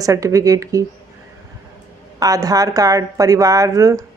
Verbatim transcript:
certificate की, आधार card, परिवार